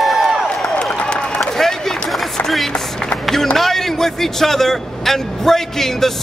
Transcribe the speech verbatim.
taking to the streets, uniting with each other, and breaking the